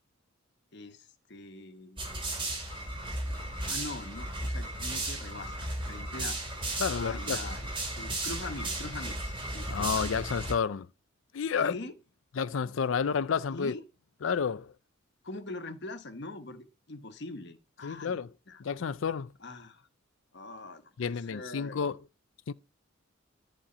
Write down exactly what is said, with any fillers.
Este. Ah, no, no, o sea, no te rebasa, reemplaza. Claro, lo Ah, reemplaza. ya, este. Cruz Ramírez, Cruz Ramírez. Listo. No, Jackson Storm. Yeah. ¿Qué? Jackson Storm, ahí lo reemplazan, pues. ¿Qué? Claro, ¿Cómo que lo reemplazan? No, porque imposible. sí, Ay, claro. Jackson Storm. ah, ah, no puede Bien, bien, bien. ser. Cinco,